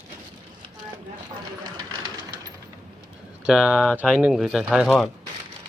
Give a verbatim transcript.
จะใช้นึ่งหรือจะใช้ทอด